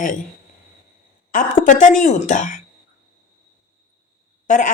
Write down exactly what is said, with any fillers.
आपको पता नहीं होता, पर